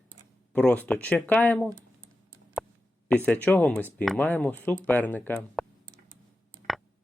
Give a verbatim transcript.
Просто чекаємо, після чого ми спіймаємо суперника.